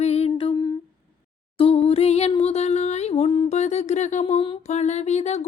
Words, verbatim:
வேண்டும். சூரியன் முதலாய் ஒன்பது கிரகமும் பலவித